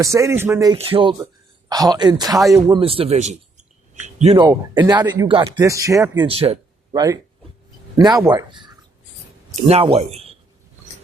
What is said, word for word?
Mercedes Moné killed her entire women's division. You know, and now that you got this championship, right? Now what? Now what?